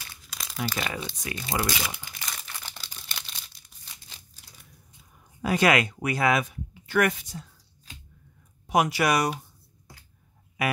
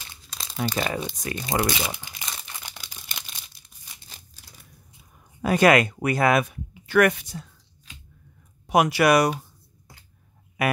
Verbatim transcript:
Okay, let's see. What do we got? Okay, we have Drift, Poncho,